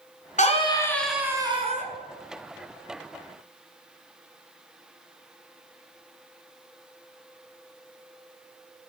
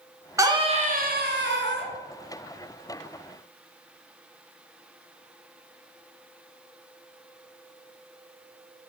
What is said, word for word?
(no speech)